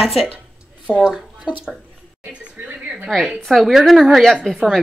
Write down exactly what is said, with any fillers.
That's it for Foldsburg. It's just really weird. Like, all right, so we're gonna hurry up before my